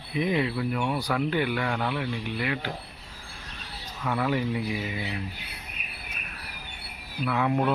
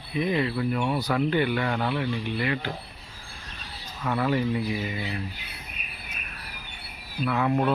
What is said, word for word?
ஏ கொஞ்சம் சண்டே இல்லை, அதனால் இன்றைக்கி லேட்டு. அதனால் இன்றைக்கி நான்